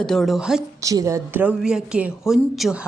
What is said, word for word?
ದೊಡು ಹಚ್ಚಿದ ದ್ರವ್ಯಕ್ಕೆ ಹೊಂಚು